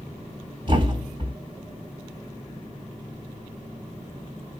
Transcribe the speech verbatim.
(no speech)